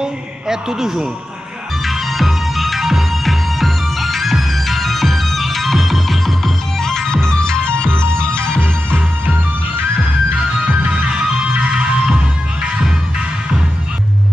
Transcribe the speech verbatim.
É tudo junto.